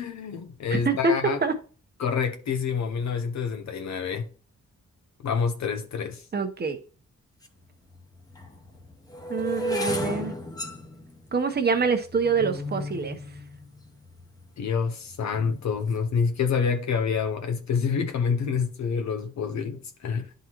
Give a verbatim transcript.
Está correctísimo, mil novecientos sesenta y nueve. Vamos, tres tres. Ok. Mm, a ver. ¿Cómo se llama el estudio de los fósiles? Dios santo, no, ni siquiera sabía que había específicamente un estudio de los fósiles.